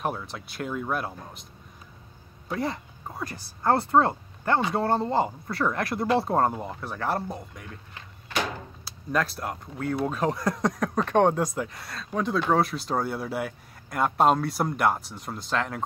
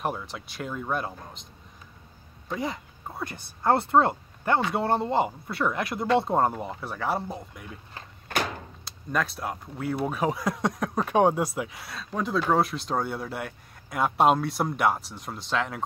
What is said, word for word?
color. It's like cherry red almost. But yeah, gorgeous. I was thrilled. That one's going on the wall for sure. Actually, they're both going on the wall because I got them both, baby. Next up, we will go, we'll go with this thing. Went to the grocery store the other day and I found me some Datsuns from the Satin and